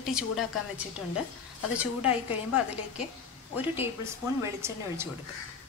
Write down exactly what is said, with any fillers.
ചട്ടി ചൂടാക്കാൻ വെച്ചിട്ടുണ്ട്. അത് ചൂടായി കഴിയുമ്പോൾ അതിലേക്ക് ഒരു ടേബിൾ സ്പൂൺ വെളിച്ചെണ്ണ ഒഴിച്ചു കൊടുക്കുക.